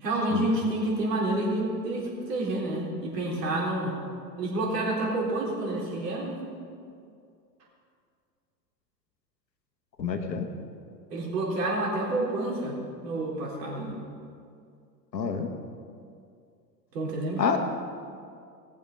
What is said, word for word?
realmente a gente tem que ter maneira de, de se proteger, né? E pensar no... Eles bloquearam até poupança quando eles chegaram. Como é que é? Eles bloquearam até poupança no passado, né? Ah, é? Tu não te lembra? Ah,